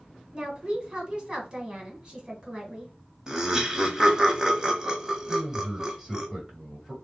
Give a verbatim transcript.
Now please help yourself, Diana, she said politely.